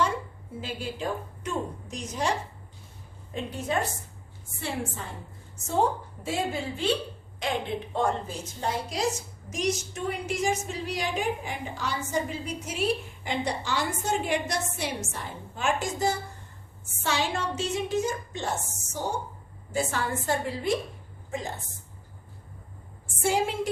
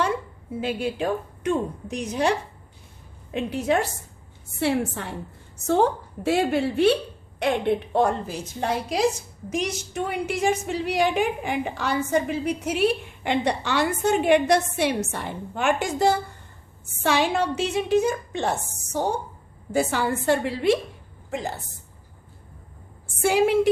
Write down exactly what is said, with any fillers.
one, negative two. These have integers same sign. So they will be added always. Like as these two integers will be added and answer will be three, and the answer get the same sign. What is the sign of these integer? Plus. So this answer will be plus. Same integer.